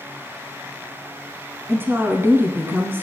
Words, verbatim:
until our duty becomes